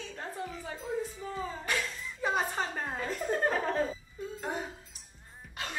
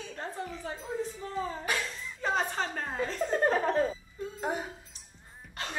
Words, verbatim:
That's why I was like, oh, you're smart. Y'all time bad.